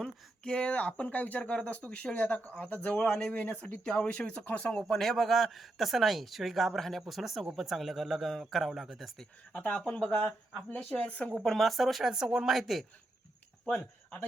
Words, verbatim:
की आपण काय विचार करत असतो की शेळी आता आता जवळ आणे येण्यासाठी त्यावेळी शेळीचं संगोपन, हे बघा तसं नाही. शेळी गाभ राहण्यापासूनच संगोपन चांगलं लग करावं लागत असते. आता आपण बघा आपल्या शेळ्याचं संगोपन, मला सर्व शेळ्याचं संगोपन माहिती आहे, पण आता